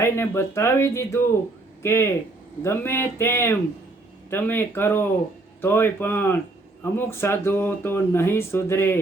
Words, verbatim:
ભાઈને બતાવી દીધું કે ગમે તેમ તમે કરો તોય પણ અમુક સાધુઓ તો નહીં સુધરે.